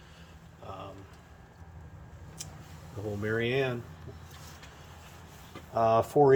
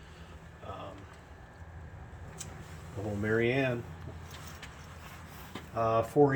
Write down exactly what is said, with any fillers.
Um, the whole Marianne. Uh, four